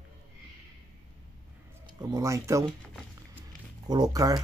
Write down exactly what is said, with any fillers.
Vamos lá então, colocar